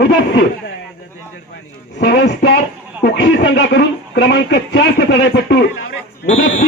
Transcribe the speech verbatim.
सेवन star Ukshi संघाकडून क्रमांक चार चा चढाईपट्टू मुदत